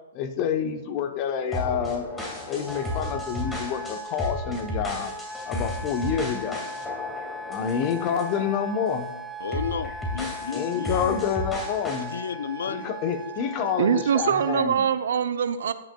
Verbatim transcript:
They say he used to work at a, uh, they used to make fun of him. He used to work a call center job about four years ago. Uh, he ain't call center no more. Oh no. He, he ain't call center no more. He in the money. He, he, he calling. He's still selling them, um, um, them, um,